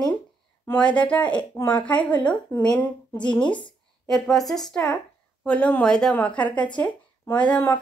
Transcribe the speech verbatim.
নিন। ময়দাটা মাখাই হলো মেন জিনিস। এর প্রসেসটা হলো ময়দা মাখার কাছে। ময়দা মাখা